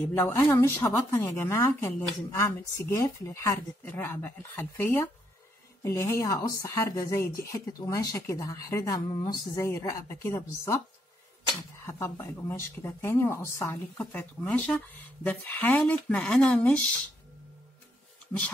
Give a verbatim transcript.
لو انا مش هبطن يا جماعه كان لازم اعمل سجاف لحردة الرقبه الخلفيه، اللي هي هقص حردة زي دي، حته قماشه كده هحردها من النص زي الرقبه كده بالظبط. هطبق القماش كده تاني واقص عليه قطعه قماشه، ده في حاله ما انا مش مش